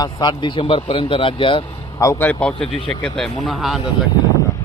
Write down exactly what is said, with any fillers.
सात डिसेंबर पर्यंत राज्यात अवकाळी पावसाची शक्यता आहे म्हणून हा अंदाज लक्षात